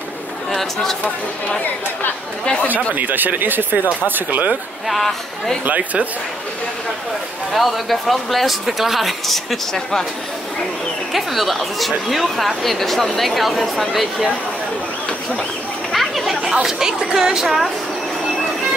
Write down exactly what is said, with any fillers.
Ja, dat is niet zo favoriet, maar... Ik snap het niet. Als je erin zit, vind je dat hartstikke leuk? Ja, weet je. Lijkt het? Wel, ik ben vooral blij als het weer klaar is, zeg maar. Kevin wilde altijd zo heel graag in, dus dan denk ik altijd van, weet je... Als ik de keuze had,